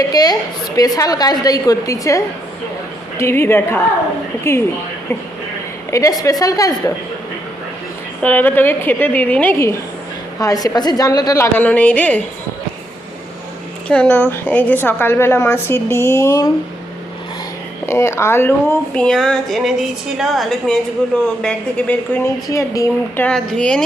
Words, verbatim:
থেকে স্পেশাল কাজটাই করতেছে, টিভি দেখা। কি এটা স্পেশাল কাজ তো? তোর এবার তোকে খেতে দিয়ে দিই নাকি? হ্যাঁ, সে পাশে জানলাটা লাগানো নেই রে। চলো, এই যে সকালবেলা মাসি ডিম, আলু, পেঁয়াজ এনে দিয়েছিল। আলু পেঁয়াজগুলো ব্যাগ থেকে বের করে নিয়েছি, আর ডিমটা ধুয়ে